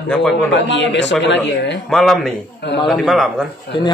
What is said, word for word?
Yang paling pondok besoknya lagi ya. Malam nih. Malam malam kan.